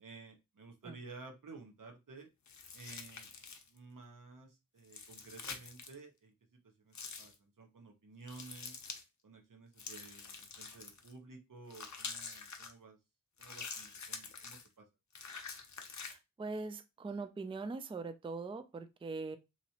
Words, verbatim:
Eh, me gustaría preguntarte eh, más eh, concretamente en qué situaciones te pasan. ¿Son con opiniones, con acciones de frente del público? ¿Cómo, cómo vas, cómo vas con eso? ¿Cómo, cómo te pasa? Pues con opiniones sobre todo, porque